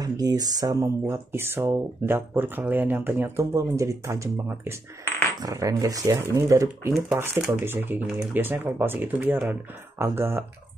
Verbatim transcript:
bisa membuat pisau dapur kalian yang tadinya tumpul menjadi tajam banget guys. Keren guys ya. Ini dari ini plastik loh guys ya, kayak gini ya. Biasanya kalau plastik itu dia rada, agak